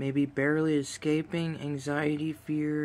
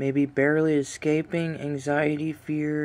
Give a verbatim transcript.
maybe barely escaping, anxiety, fear.